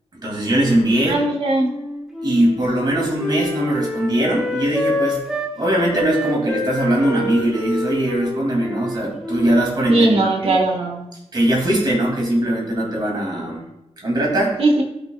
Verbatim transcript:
Entonces yo les Ah, envié mira. y por lo menos un mes no me respondieron. Y yo dije, pues, obviamente no es como que le estás hablando a un amigo y le dices, oye, respóndeme, ¿no? O sea, tú ya das por Sí, entendido no, claro, que, no. que ya fuiste, ¿no? Que simplemente no te van a contratar. Sí, sí.